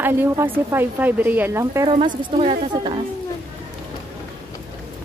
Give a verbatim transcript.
Aliw kasi five five real lang, pero mas gusto ko yata sa taas.